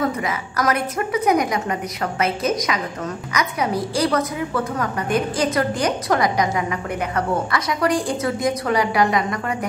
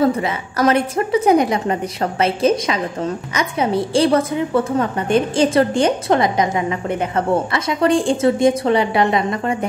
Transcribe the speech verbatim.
বন্ধুরা আমার এই ছোট্ট চ্যানেলে আপনাদের সবাইকে স্বাগতম। আজকে আমি এই বছরের প্রথম আপনাদের এঁচড় দিয়ে ছোলার ডাল রান্না করে দেখাবো। আশা করি এঁচড় দিয়ে ছোলার ডাল রান্না করা